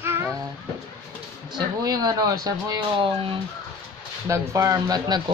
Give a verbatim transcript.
Uh, siya po yung ano, siya po yung nag-farm at nag